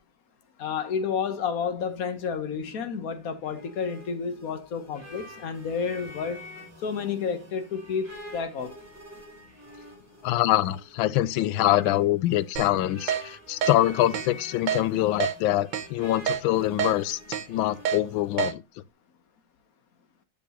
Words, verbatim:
Uh, it was about the French Revolution, but the political intrigue was so complex and there were so many characters to keep track of. Ah, I can see how that will be a challenge. Historical fiction can be like that. You want to feel immersed, not overwhelmed.